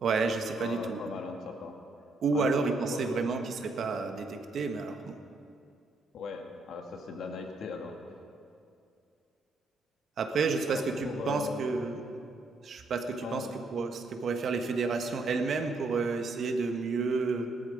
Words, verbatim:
Ouais, je sais pas du tout. C'est pas mal, hein, ça va. Ou Ouais, alors il pensait vraiment qu'il serait pas détecté, mais alors bon. ouais, ah ça c'est de la naïveté alors. Après, je sais pas ce que tu Pour, penses heu que je sais pas ce que tu penses que pour, ce que pourraient faire les fédérations elles-mêmes pour, heu, essayer de mieux